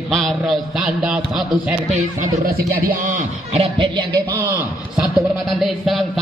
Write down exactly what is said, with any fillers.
Karo Sanda satu servis satu resipnya dia ada Belian Gema satu perempatan di serang